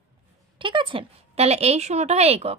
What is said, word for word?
ঠিক আছে, তাহলে এই শূন্যটা হয় একক।